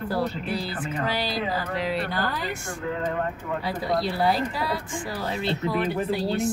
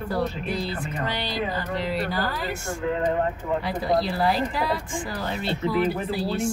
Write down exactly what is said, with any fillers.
So these cranes are very nice. I thought you liked that, so I recorded so you